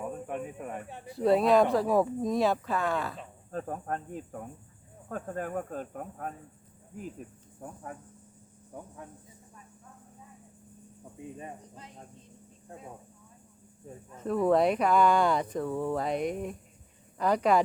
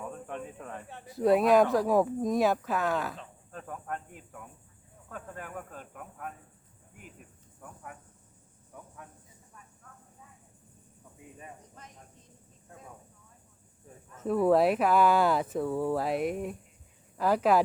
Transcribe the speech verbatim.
ตอนนี้เท่าไหร่สวยงามสงบเงียบค่ะเออสองพันยี่สิบสองก็แสดงว่าเกิดสองพันยี่สิบสองพันสองพันกว่าปีแล้วสวยค่ะสวยอากาศ